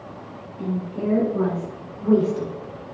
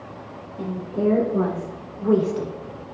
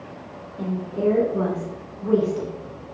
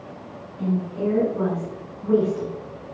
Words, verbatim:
And there it was, wasted.